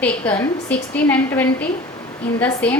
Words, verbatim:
taken sixteen and twenty in the same